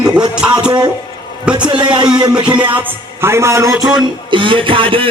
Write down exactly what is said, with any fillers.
ወጣቱ በተለያየ ምክንያት ሃይማኖቱን እየካደ